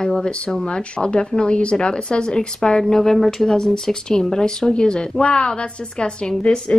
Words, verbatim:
I love it so much. I'll definitely use it up. It says it expired November two thousand sixteen, but I still use it. Wow, that's disgusting. This is